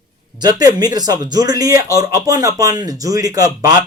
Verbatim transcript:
जते मित्र सब जुड़ लिए और अपन अपन जुड़ के बात